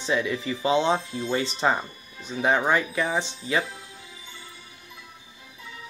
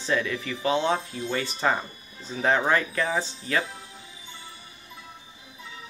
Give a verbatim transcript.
Said if you fall off, you waste time. Isn't that right, guys? Yep.